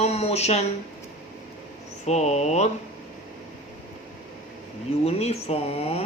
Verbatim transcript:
motion for uniform